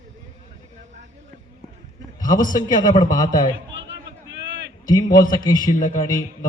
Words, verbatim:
धावसंख्या आता आपण पाहताय तीन बॉलचा केस शिल्लक आणि